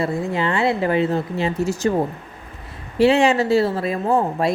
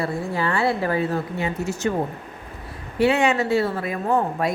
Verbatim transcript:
ഇറങ്ങി ഞാൻ എൻ്റെ വഴി നോക്കി ഞാൻ തിരിച്ചു പോന്നു. പിന്നെ ഞാൻ എന്ത് ചെയ്തെന്നറിയാമോ?